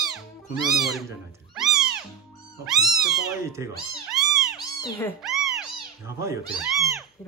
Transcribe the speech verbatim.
この世の終わりみたいに泣いてる。あ、めっちゃ可愛い手が。やばいよ手。